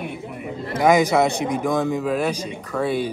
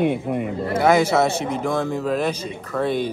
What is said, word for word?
I ain't trying to shit be doing me, bro. That shit crazy.